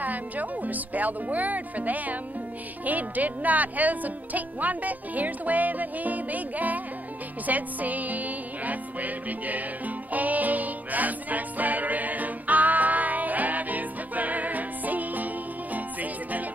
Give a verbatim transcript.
I'm Joe to spell the word for them. He did not hesitate one bit. Here's the way that he began. He said C. That's the way it begins. A. That's the next letter in. I. That is the third. C. C.